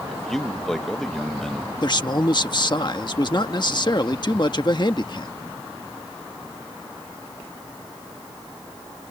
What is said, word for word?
You, like other young men... Their smallness of size was not necessarily too much of a handicap.